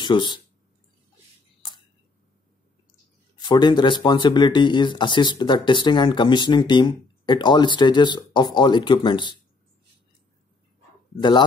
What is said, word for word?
issues. fourteenth responsibility is assist the testing and commissioning team at all stages of all equipments. The last